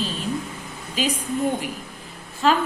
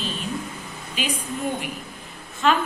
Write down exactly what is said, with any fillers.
in this movie. हम